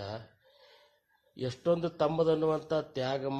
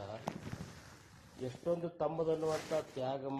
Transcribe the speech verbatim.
ಎಷ್ಟೊಂದು ತಮ್ಮದನ್ನುವಂಥ ತ್ಯಾಗ